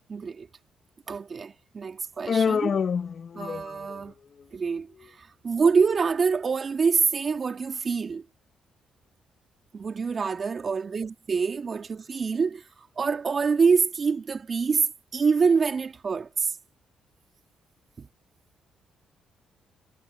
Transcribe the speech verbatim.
Great. Okay, next question. Uh, Great. Would you rather always say what you feel? Would you rather always say what you feel or always keep the peace even when it hurts?